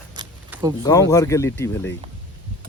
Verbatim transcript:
गाँव घर के लिट्टी भेलै।